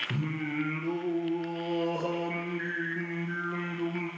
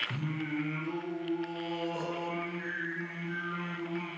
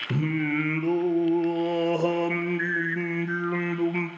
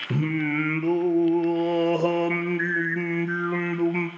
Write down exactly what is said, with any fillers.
(no speech)